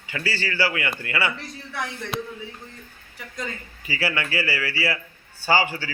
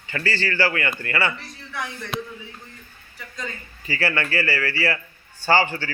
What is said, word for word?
ਠੰਡੀ ਸੀਲ ਦਾ ਕੋਈ ਅੰਤ ਨਹੀਂ, ਹਨਾ? ਠੰਡੀ ਸੀਲ ਤਾਂ ਆਈ ਬੈਜੋ ਤਾਂ ਕੋਈ ਚੱਕਰ ਹੀ। ਠੀਕ ਹੈ, ਨੰਗੇ ਲੈਵੇ ਦੀ ਆ, ਸਾਫ ਸੁਥਰੀ